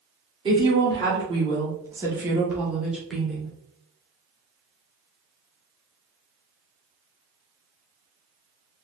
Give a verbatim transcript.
If you won't have it, we will, said Fyodor Pavlovitch, beaming.